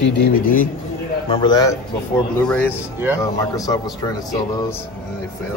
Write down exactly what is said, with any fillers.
D V D. Remember that? Before Blu-rays? Yeah. Uh, Microsoft was trying to sell those and they failed.